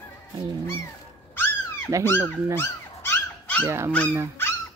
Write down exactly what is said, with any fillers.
Ayan. Nahinog na. Bayaan mo na.